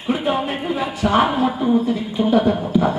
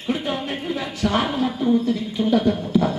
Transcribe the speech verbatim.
குடிச்ச உடனே சாறு மட்டும் ஊற்றி துண்டத்தை போட்டாங்க.